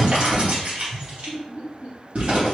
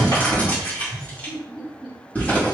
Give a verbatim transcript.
(no speech)